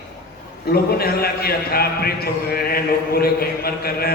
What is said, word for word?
लोगों ने हल्ला किया था, प्रेत हो गए हैं, लोग बोले कहीं मर कर रहे हैं।